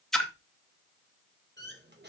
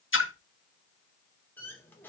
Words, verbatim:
(no speech)